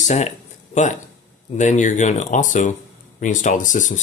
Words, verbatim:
set. But then you're going to also reinstall the system